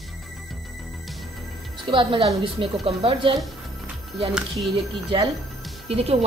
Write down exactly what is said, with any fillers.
उसके बाद मैं डालूंगी इसमें कोकम्बर जेल यानी खीरे की जेल। ये देखिए